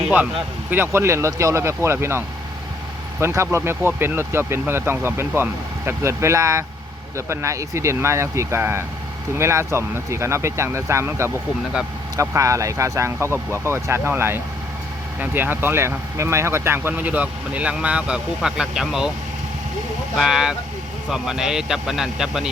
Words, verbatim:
พร้อมคืออย่างคนเล่นรถเจียวรถแมคโครแหละพี่น้องคนขับรถแมคโครเป็นรถเจียวเป็นเพื่อนก็ต้องซ่อมเป็นพร้อมแต่เกิดเวลาเกิดปัญหาอุบัติเหตุมาอย่างสี่กะถึงเวลาซ่อมอย่างสี่กะนับไปจังแต่ซามมันกับบุคุมนะครับกับค่าไหลค่าซางเขากับบวกเขากับชาร์จเท่าไหร่อย่างที่เขาตอนแรกครับไม่ไม่เขากับจ้างคนมาอยู่ดอกวันนี้ลังมากับคู่พักหลักจำเอาปลาซ่อมวันไหนจับวันนั้นจับวันนี้